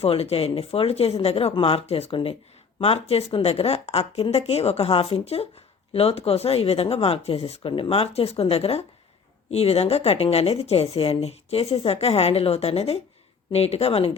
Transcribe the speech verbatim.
Fold చేయండి. Fold చేసిన దగ్గర ఒక మార్క్ చేసుకోండి. మార్క్ చేసుకున్న దగ్గర ఆ కిందకి ఒక హాఫ్ ఇంచు లోతు కోసం ఈ విధంగా మార్క్ చేసేసుకోండి. మార్క్ చేసుకున్న దగ్గర ఈ విధంగా కటింగ్ అనేది చేసేయండి. చేసేసాక హ్యాండ్ లోతు అనేది నీట్గా మనకి